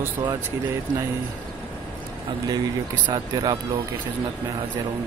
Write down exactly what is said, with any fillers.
दोस्तों आज के लिए इतना ही। अगले वीडियो के साथ फिर आप लोगों की खिदमत में हाजिर होंगे।